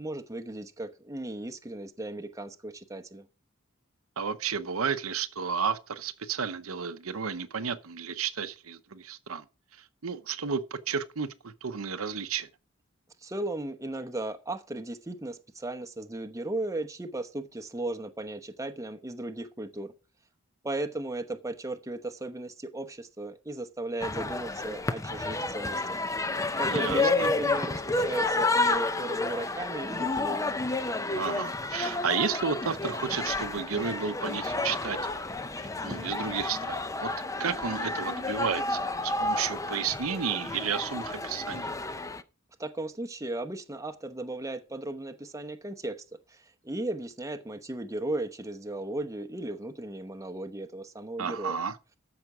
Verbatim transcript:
может выглядеть как неискренность для американского читателя. А вообще бывает ли, что автор специально делает героя непонятным для читателей из других стран? Ну, чтобы подчеркнуть культурные различия. В целом, иногда авторы действительно специально создают героя, чьи поступки сложно понять читателям из других культур. Поэтому это подчеркивает особенности общества и заставляет задуматься о чужих ценностях. Такой герой, например, встречается с мирными игроками Ага. А если вот автор хочет, чтобы герой был понятен читателю, ну, из других стран, вот как он этого добивается? С помощью пояснений или особых описаний? В таком случае обычно автор добавляет подробное описание контекста и объясняет мотивы героя через диалогию или внутренние монологи этого самого героя. Ага.